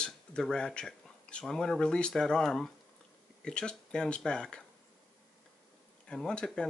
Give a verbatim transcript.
the ratchet. So I'm going to release that arm. It just bends back, and once it bends